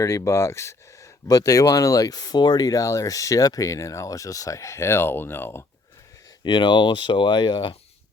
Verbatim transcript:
thirty bucks. But they wanted like forty dollars shipping, and I was just like, hell no. You know, so I, uh,